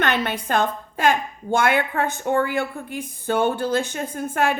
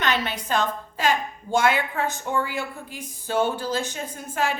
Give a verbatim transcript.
remind myself that why are crushed Oreo cookies so delicious inside